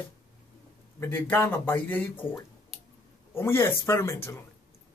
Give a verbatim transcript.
me de Ghana by the equal. Omu ye experiment no.